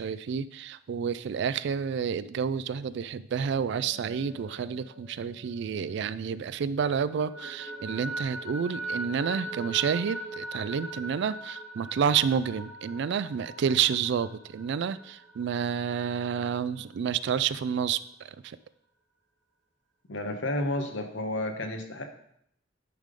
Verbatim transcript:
عارف إيه، وفي الآخر اتجوز واحدة بيحبها وعاش سعيد وخلف ومش عارف إيه. يعني يبقى فين بقى العبرة اللي أنت هتقول إن أنا كمشاهد اتعلمت إن أنا ما اطلعش مجرم، إن أنا ما اقتلش الضابط، إن أنا ما ما اشتغلش في النصب. انا فاهم قصدك، هو كان يستحق